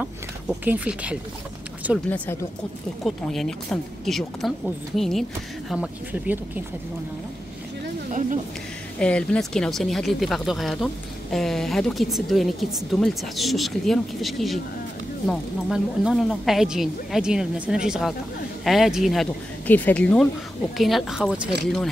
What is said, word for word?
وكاين في الكحل. عرفتوا البنات هادو الكوطون يعني قطن، كيجيو قطن وزوينين. ها هما كاين في البيض وكاين في هاد اللون هذا. آه البنات كاين عاوتاني هاد لي ديباردور هادو آه هادو كيتسدوا يعني كيتسدوا من التحت. شتو الشكل ديالهم كيفاش كيجي؟ نو نورمالمون نو نو نو عاديين عاديين البنات، انا مشيت غلطه. عاديين هادو. كاين في هاد اللون وكاين الاخوات في هاد اللون